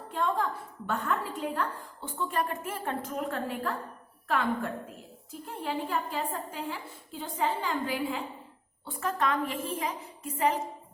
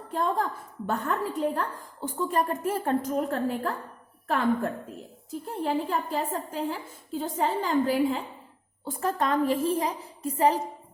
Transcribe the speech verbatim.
क्या होगा, बाहर निकलेगा, उसको क्या करती है, कंट्रोल करने का काम करती है। ठीक है, यानी कि आप कह सकते हैं कि जो सेल मेम्ब्रेन है उसका काम यही है कि सेल